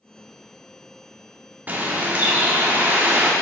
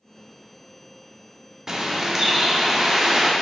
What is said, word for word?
(no speech)